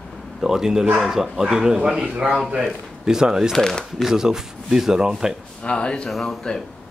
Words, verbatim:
The ordinary one is what? Ordinary one is round type. This one, this type. This also, this is a round type. Ah, this is a round type.